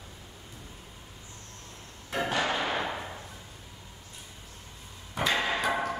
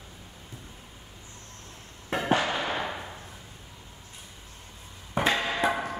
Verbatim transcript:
(no speech)